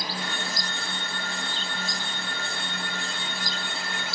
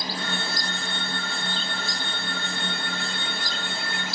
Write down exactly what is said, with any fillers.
(no speech)